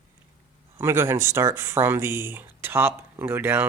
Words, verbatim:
I'm going to go ahead and start from the top and go down